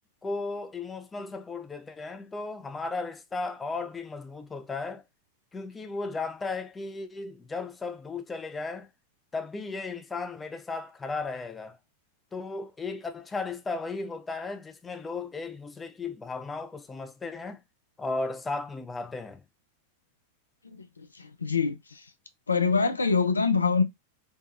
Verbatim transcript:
को emotional support देते हैं तो हमारा रिश्ता और भी मजबूत होता है, क्योंकि वो जानता है कि जब सब दूर चले जाएं तब भी ये इंसान मेरे साथ खड़ा रहेगा। तो एक अच्छा रिश्ता वही होता है जिसमें लोग एक दूसरे की भावनाओं को समझते हैं और साथ निभाते हैं। जी, परिवार का योगदान भाव